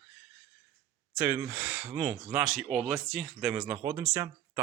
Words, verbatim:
Це ну, в нашій області, де ми знаходимося.